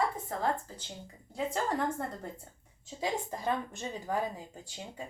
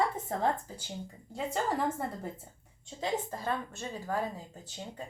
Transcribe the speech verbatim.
Салат з печінки. Для цього нам знадобиться чотириста грам вже відвареної печінки,